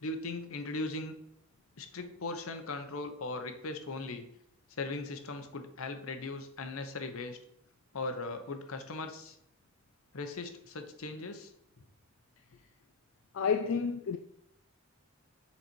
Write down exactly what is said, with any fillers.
Do you think introducing strict portion control or request only serving systems could help reduce unnecessary waste, or uh, would customers resist such changes? I think